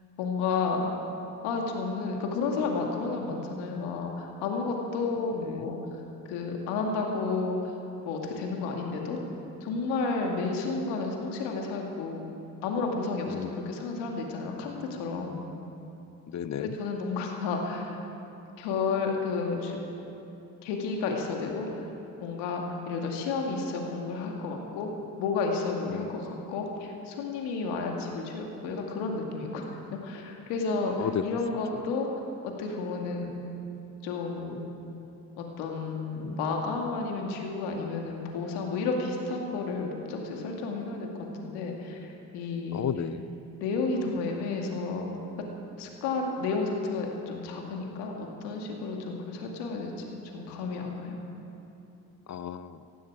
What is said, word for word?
뭔가 아 저는 그러니까 그런 사람 많 그런 사람 많잖아요. 막 아무것도 뭐 그 안 한다고 뭐 어떻게 되는 거 아닌데도 정말 매 순간을 성실하게 살고 아무런 보상이 없어도 그렇게 사는 사람들 있잖아요, 칸트처럼. 근데 네네. 저는 뭔가 결 그 주 계기가 있어야 되고 뭔가 예를 들어 시험이 있어야 공부를 할 것 같고 뭐가 있어야 뭘 할 것 같고 손님이 와야 집을 채우고 약간 그런 느낌이거든요. 그래서 어 네 그럴 이런 수 있죠. 것도 어떻게 보면은 좀 어떤 마감 아니면 듀 아니면은 보상 뭐 이런 비슷한 거를 목적지에 설정을 해 놔야 될 것 같은데 이 어 네. 내용이 더 애매해서 그러니까 습관 내용 자체가 좀 작으니까 어떤 식으로 좀 그걸 설정해야 될지 좀 감이 안 와요. 아.